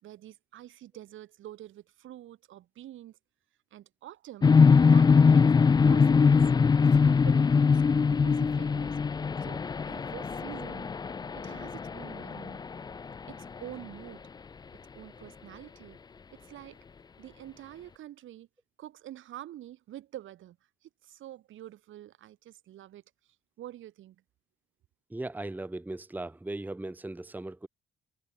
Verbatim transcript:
where these icy deserts loaded with fruits or beans, and autumn that brings blossoms, fluffy leaves, cozy flavors. So every season it has its own meaning, its own mood, its own personality. It's like the entire country cooks in harmony with the weather. It's so beautiful. I just love it. What do you think? Yeah, I love it, Miss La, where you have mentioned the summer